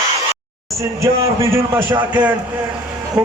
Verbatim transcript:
سنجار بدون مشاكل.